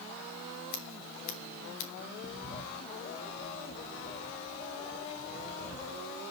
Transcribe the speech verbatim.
(no speech)